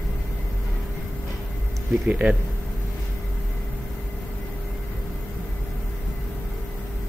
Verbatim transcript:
recreate